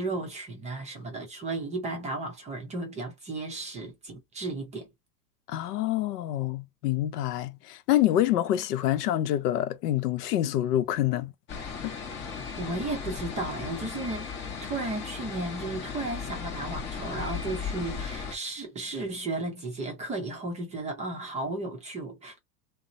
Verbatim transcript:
肉群啊什么的，所以一般打网球人就会比较结实、紧致一点。哦，明白。那你为什么会喜欢上这个运动，迅速入坑呢？我也不知道哎，我就是突然去年就是突然想要打网球，然后就去试试学了几节课以后，就觉得嗯好有趣，